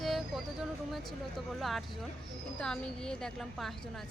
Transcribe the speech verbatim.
কতজন রুমে ছিল, তো বললো আটজন, কিন্তু আমি গিয়ে দেখলাম পাঁচজন আছে।